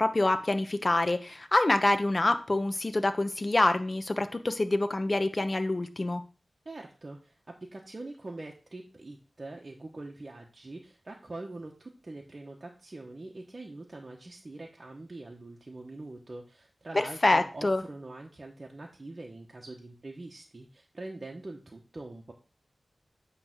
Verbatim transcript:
proprio a pianificare. Hai magari un'app o un sito da consigliarmi, soprattutto se devo cambiare i piani all'ultimo? Certo, applicazioni come TripIt e Google Viaggi raccolgono tutte le prenotazioni e ti aiutano a gestire cambi all'ultimo minuto. Tra l'altro Perfetto. offrono anche alternative in caso di imprevisti, rendendo il tutto un po'